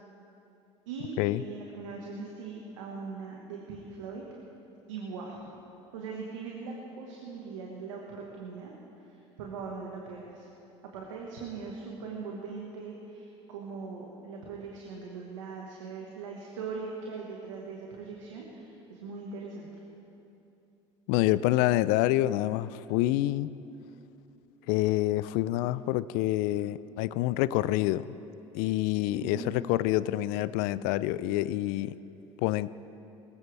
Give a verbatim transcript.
Y Ok. eh, alguna vez asistí a una de Pink Floyd y wow. O sea, si tienes la posibilidad y la oportunidad, por favor no te lo pierdas. Aparte del sonido súper envolvente, como la proyección de los láseres, la historia que hay detrás de esa proyección, es muy interesante. Bueno, yo el planetario nada más fui, eh, fui nada más porque hay como un recorrido y ese recorrido termina en el planetario y, y ponen